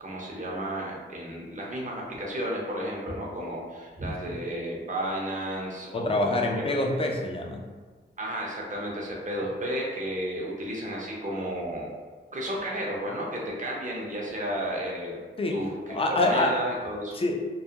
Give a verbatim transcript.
¿cómo se llama? En las mismas aplicaciones, por ejemplo, ¿no? Como las de Binance O trabajar o... en P dos P se llama. Ajá, exactamente, hacer P dos P que utilizan así como... que son cajeros, pues, ¿no? Que te cambian ya sea eh, tu Sí, a- a- a- criptomoneda y todo eso. sí,